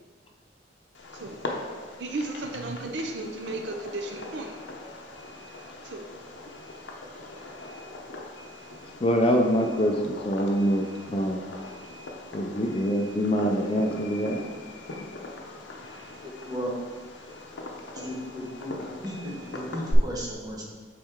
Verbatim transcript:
Two. You're using something unconditional to make a conditional point. Two. Well, that was my question, so I mean, um, if you mind to answer that? Well, repeat the question,